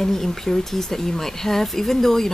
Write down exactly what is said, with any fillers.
any impurities that you might have, even though, you know,